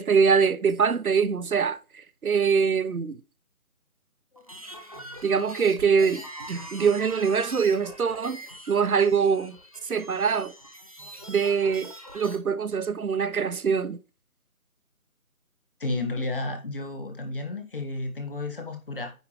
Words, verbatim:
esta idea de, de panteísmo, o sea, eh, digamos que, que Dios es el universo, Dios es todo, no es algo separado de lo que puede considerarse como una creación. Sí, en realidad yo también eh, tengo esa postura.